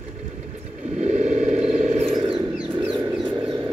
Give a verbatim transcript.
(no speech)